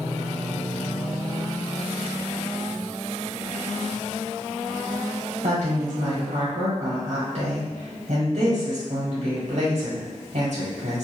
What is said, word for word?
Hunting is not a hard work on a hot day, and this is going to be a blazer, answered Prince.